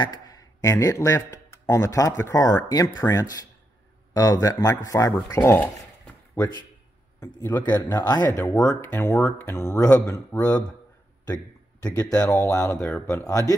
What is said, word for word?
and it left on the top of the car imprints of that microfiber cloth, which you look at it now, I had to work and work and rub and rub to, to get that all out of there, but I did